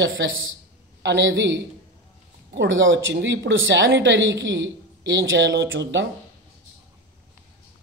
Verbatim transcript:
FS అనేది కోడ్గా వచ్చింది. ఇప్పుడు శానిటరీకి ఏం చేయాలో చూద్దాం.